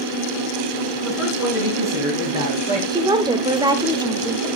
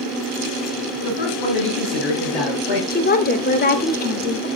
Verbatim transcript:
The first one to be considered is that of space. She wondered where Raggedy Ann did the